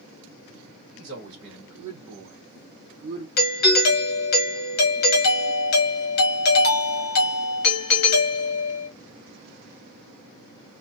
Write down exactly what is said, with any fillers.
He's always been a good boy. Good boy.